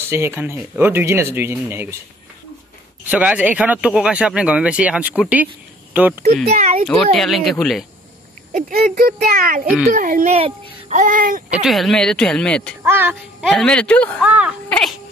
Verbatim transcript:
সেখান ও দুইদিন আছে দুইদিন নাই গৈছে সো গাইস এইখানত তো কোকাছে আপনি গমে পাইছে এখন স্কুটি তো ও টেলিং কে খুলে এটু তেল এটু হেলমেট এটু হেলমেট এটু হেলমেট আ হেলমেট এটু আ